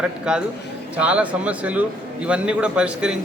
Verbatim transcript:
Correct కాదు. చాలా సమస్యలు ఇవన్నీ కూడా పరిష్కరించి